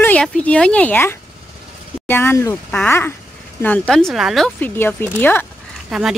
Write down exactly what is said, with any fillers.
Dulu ya videonya ya. Jangan lupa nonton selalu video-video Ramadhan